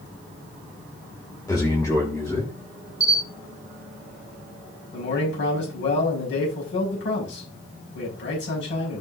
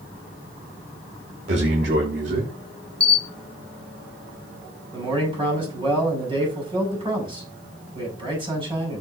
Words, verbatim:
Does he enjoy music? The morning promised well, and the day fulfilled the promise. We had bright sunshine and